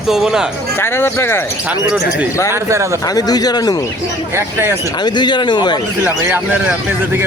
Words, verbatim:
দেবো না চার হাজার টাকায় আমি দুই জোড়া নেবো একটাই আছে আমি দুই জোড়া নেবো ভাই আপনার পেজে থেকে